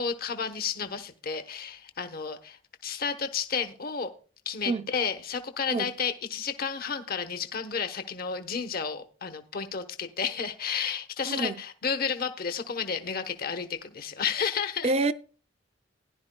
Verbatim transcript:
をカバンに忍ばせて、あの、スタート地点を決めうん。て、そこからだいはい。たいいちじかんはんからにじかんぐらい先の神社を、あの、ポイントをつけて、ひたすら はい。Google マップでそこまでめがけて歩いていくんですよ。えー